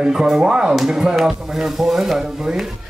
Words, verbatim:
In quite a while. We're going to play it last summer here in Portland, I don't believe.